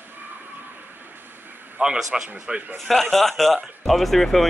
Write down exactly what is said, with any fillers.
I'm gonna smash him in his face, bro. Obviously we're filming